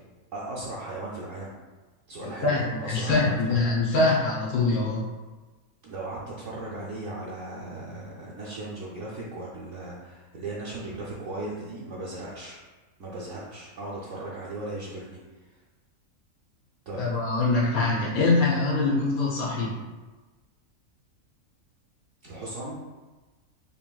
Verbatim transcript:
اسرع حيوان في العالم. سؤال حلو. سهل اسرع سهل ده الفهد على طول يابا. لو قعدت اتفرج عليه على ناشيونال جيوغرافيك ولا اللي هي ناشيونال جيوغرافيك وايلد دي ما بزهقش. ما بزهقش اقعد اتفرج عليه ولا يشغلني. طيب. طب اقول لك حاجه، ايه الحيوان اللي بيفضل صحي؟ الحصان.